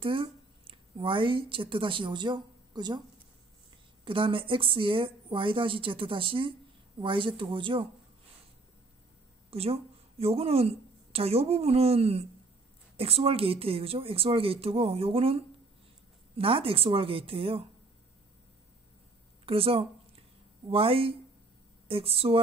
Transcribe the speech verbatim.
y z 다시 오죠. 그죠? 그 다음에 x에 y 다시 z 다시 yz 오죠. 그죠? 요거는, 자, 요 부분은 x월 게이트예요. 그죠? x월 게이트고, 요거는 not x월 게이트예요. 그래서 y, xy